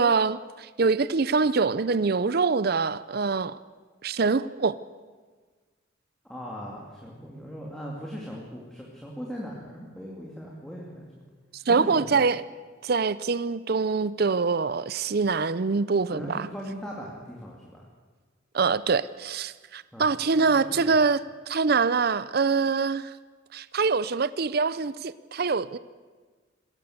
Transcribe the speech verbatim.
呃，有一个地方有那个牛肉的，呃，神户。啊，神户牛肉，啊，不是神户，神神户在哪儿？回忆一下，我也不太知道。神户在在京东的西南部可能是分吧。靠近大阪的地方是吧？呃，对。啊，天啊，呐，这个太难了。呃，它有什么地标性建？它有